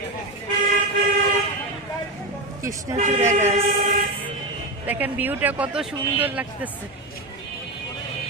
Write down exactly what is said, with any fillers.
কৃষ্ণচূড়া গাছ দেখেন, ভিউটা কত সুন্দর লাগতেছে।